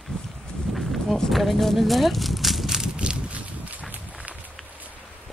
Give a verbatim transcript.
What's going on in there?